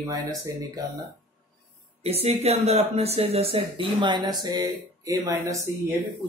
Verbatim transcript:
Minus ए निकालना। इसी के अंदर अपने से जैसे डी माइनस ए, ए माइनस सी ये भी